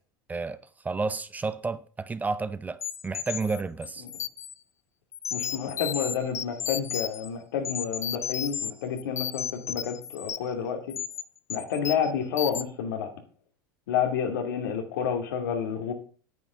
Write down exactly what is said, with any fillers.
آه خلاص شطب اكيد، اعتقد لا، محتاج مدرب بس. مش محتاج مدرب، محتاج محتاج مدافعين، محتاج اتنين مثلا ست باكات قوية دلوقتي. محتاج لاعب يفوق نص الملعب، لاعب يقدر ينقل الكرة ويشغل الهجوم.